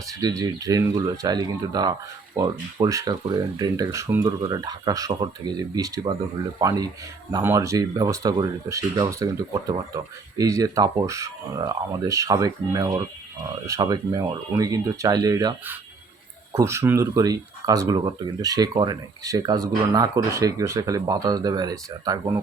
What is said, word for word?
সিটির যে ড্রেনগুলো চাইলে কিন্তু তারা পরিষ্কার করে ড্রেনটাকে সুন্দর করে ঢাকা শহর থেকে যে বৃষ্টিপাত হলে পানি নামার যেই ব্যবস্থা করে দিত সেই ব্যবস্থা কিন্তু করতে পারত। এই যে তাপস আমাদের সাবেক মেয়র সাবেক মেয়র উনি কিন্তু চাইলে এটা খুব সুন্দর করেই কাজগুলো করতো, কিন্তু সে করে নাই। সে কাজগুলো না করে সে কি করছে, খালি বাতাস দিয়ে বেড়াইছে, তার কোনো